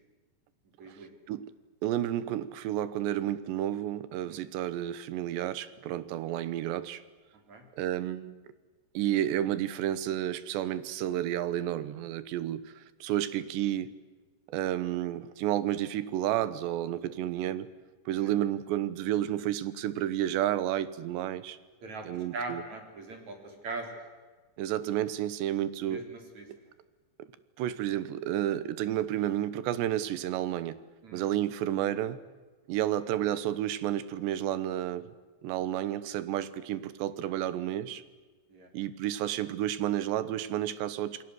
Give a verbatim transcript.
dois mil. Eu eu lembro-me quando que fui lá quando era muito novo, a visitar, eh, familiares que, pronto, estavam lá imigrados, Ok. hum, e é uma diferença especialmente salarial enorme, aquilo pessoas que aqui, hum, tinham algumas dificuldades ou nunca tinham dinheiro, pois eu lembro-me quando de vê-los no Facebook sempre a viajar lá e tudo mais, Terem é altos carros, muito não é? Por exemplo, altas casas, exatamente, sim, sim, é muito mesmo na Suíça. pois, por exemplo, eh, eu tenho uma prima minha, por acaso não é na Suíça, é na Alemanha, mas Hum, ela é enfermeira e ela a trabalhar só duas semanas por mês lá na, na Alemanha recebe mais do que aqui em Portugal de trabalhar um mês yeah. e por isso faz sempre duas semanas lá, duas semanas cá só a descansar.